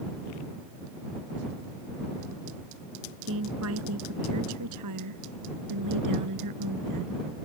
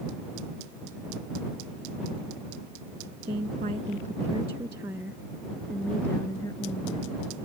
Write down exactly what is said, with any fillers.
Jane quietly prepared to retire and lay down in her own bed.